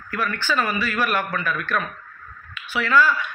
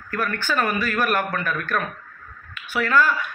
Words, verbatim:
இவர் நிக்சனை வந்து இவர் லாக் பண்ணிட்டார், விக்ரம். ஸோ ஏன்னா